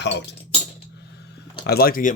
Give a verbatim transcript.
out. I'd like to get